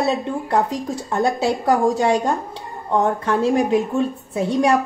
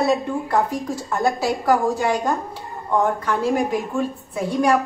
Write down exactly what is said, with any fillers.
लड्डू काफ़ी कुछ अलग टाइप का हो जाएगा और खाने में बिल्कुल सही में आप